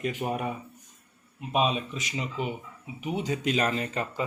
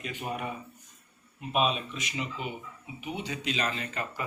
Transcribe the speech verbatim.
के द्वारा बाल कृष्ण को दूध पिलाने का